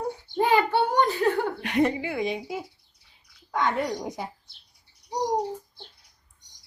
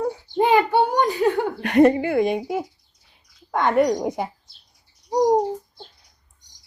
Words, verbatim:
แม่ปมุ่นดื้ออย่างที่ป้าดื้อไม่ใช่